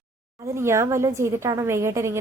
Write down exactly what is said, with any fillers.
അതിന് ഞാൻ വല്ലതും ചെയ്തിട്ടാണോ വേഗേട്ടൻ ഇങ്ങനെ